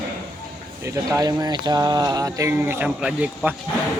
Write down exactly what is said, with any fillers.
Dito tayo ngayon sa ating isang project pa.